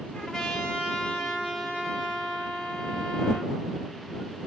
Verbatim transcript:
(no speech)